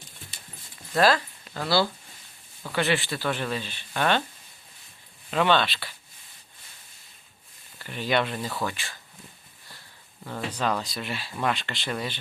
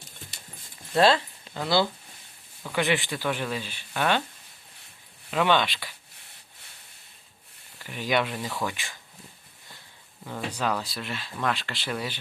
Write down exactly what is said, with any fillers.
Да? А ну, покажи, що ти теж лежиш. А? Ромашка. Каже, я вже не хочу. Нализалась уже. Машка ще лежить.